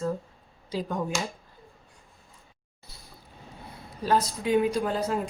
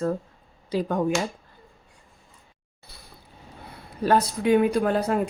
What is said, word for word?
असतं ते पाहूयात. लास्ट व्हिडिओ मी तुम्हाला सांगितलं